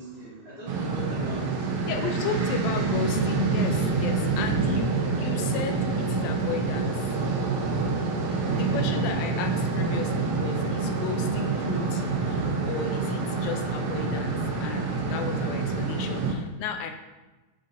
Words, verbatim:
Yeah, we've talked about ghosting. Yes, yes, and you you said it is avoidance. The question that I asked previously was, is ghosting growth or is it just avoidance? And that was our explanation. Now I